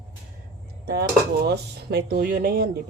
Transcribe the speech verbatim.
Tapos, may tuyo na yan, di ba?